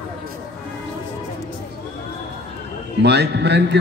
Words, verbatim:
mic man के